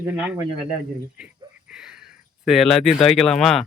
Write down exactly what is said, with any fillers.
இது நான் கொஞ்சம் வெள்ளை வச்சிருக்கு. சரி எல்லாத்தையும் துவைக்கலாமா?